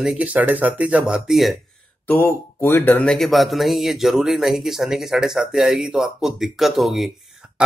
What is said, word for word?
शनि की साढ़े साती जब आती है तो कोई डरने की बात नहीं, ये जरूरी नहीं कि शनि की साढ़े साती आएगी तो आपको दिक्कत होगी।